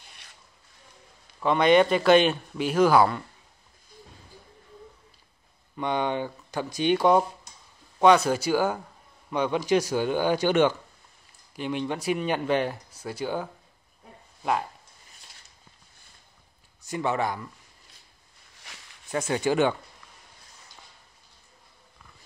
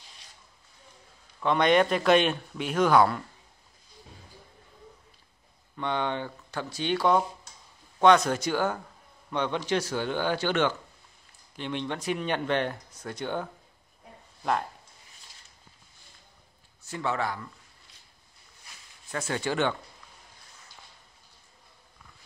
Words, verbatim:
Có máy ép trái cây bị hư hỏng, mà thậm chí có qua sửa chữa mà vẫn chưa sửa nữa, chữa được thì mình vẫn xin nhận về sửa chữa lại, xin bảo đảm sẽ sửa chữa được.